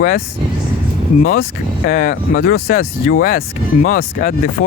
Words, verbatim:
U S Musk, uh, Maduro says U S Musk at the